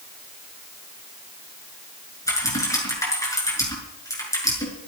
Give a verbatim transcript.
(no speech)